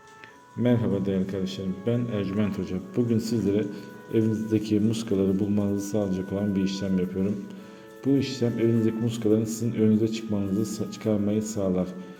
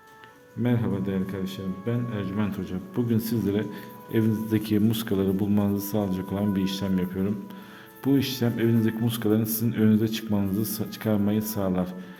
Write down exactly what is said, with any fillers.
Merhaba değerli kardeşlerim, ben Ercüment Hoca. Bugün sizlere evinizdeki muskaları bulmanızı sağlayacak olan bir işlem yapıyorum. Bu işlem evinizdeki muskaların sizin önünüze çıkmanızı çıkarmayı sağlar.